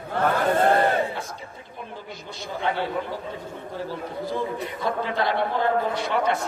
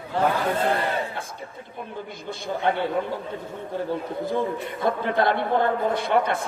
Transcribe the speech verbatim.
আজকে থেকে পনেরো বিশ বছর আগে লন্ডন থেকে ফোন করে বলতে, হুজুর আপনার তার আমি পড়ার বড় শখ আছে,